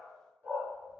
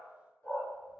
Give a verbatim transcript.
(no speech)